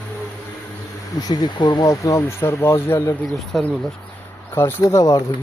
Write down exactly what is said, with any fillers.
Bu şekilde koruma altına almışlar. Bazı yerlerde göstermiyorlar. Karşıda da vardı.